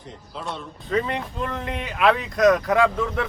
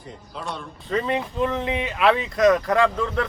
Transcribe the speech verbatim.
swimming પુલની આવી ખરાબ દુર્દશા